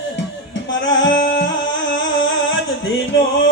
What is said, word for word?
મહારાજ ધીનો